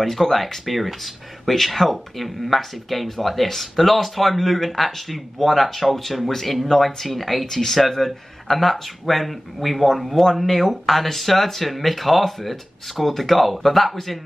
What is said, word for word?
and he's got that experience, which help in massive games like this. The last time Luton actually won at Charlton was in nineteen eighty-seven, and that's when we won one nil, and a certain Mick Harford scored the goal. But that was in